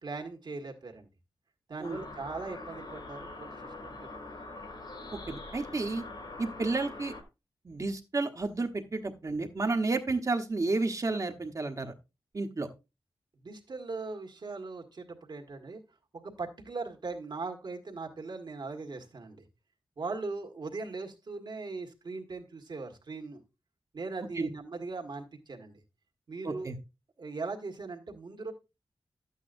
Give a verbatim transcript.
Planning చేయలేకపోయారండి. దానివల్ల okay. చాలా ఇబ్బంది పడ్డారు. పోలీస్ స్టేషన్‌కెళ్ళారు. ఓకే. అయితే ఈ పిల్లలకి డిజిటల్ హద్దులు పెట్టేటప్పుడండి, మనం నేర్పించాల్సిన ఏ విషయాలు నేర్పించాలంటారు ఇంట్లో? డిజిటల్ విషయాలు వచ్చేటప్పుడు ఏంటంటే, ఒక పర్టిక్యులర్ టైం నాకైతే నా పిల్లలు నేను అలాగే చేస్తానండి. వాళ్ళు ఉదయం లేస్తూనే ఈ స్క్రీన్ టైమ్ చూసేవారు స్క్రీన్. నేనది ఓకే. నెమ్మదిగా మాన్పించానండి. మీరు ఓకే. ఎలా చేశానంటే ముందు రో